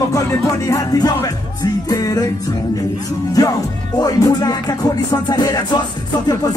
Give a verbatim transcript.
Con le buoni hati yo Zitere Yo Oi mula ka koni sonta hera tos Sotto il